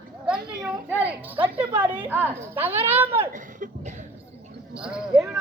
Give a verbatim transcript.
கண்ணியும் சரி கட்டுப்பாடு தவறாமல்